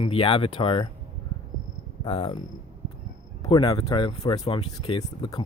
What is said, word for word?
the Avatar, um, important Avatar for a Swamshi's case, the